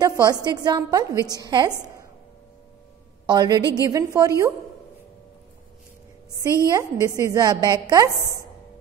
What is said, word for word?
The first example which has already given for you. See here, this is a baker's